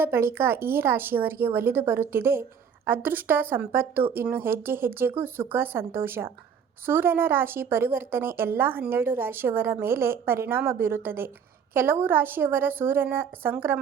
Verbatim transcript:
ಬಳಿಕ ಈ ರಾಶಿಯವರಿಗೆ ಒಲಿದು ಬರುತ್ತಿದೆ ಅದೃಷ್ಟ, ಸಂಪತ್ತು, ಇನ್ನು ಹೆಜ್ಜೆ ಹೆಜ್ಜೆಗೂ ಸುಖ ಸಂತೋಷ. ಸೂರ್ಯನ ರಾಶಿ ಪರಿವರ್ತನೆ ಎಲ್ಲ ಹನ್ನೆರಡು ರಾಶಿಯವರ ಮೇಲೆ ಪರಿಣಾಮ ಬೀರುತ್ತದೆ. ಕೆಲವು ರಾಶಿಯವರ ಸೂರ್ಯನ ಸಂಕ್ರಮಣ